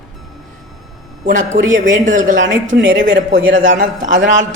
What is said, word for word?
உனக்குரிய வேண்டுதல்கள் அனைத்தும் நிறைவேறப் போகிறதான அதனால்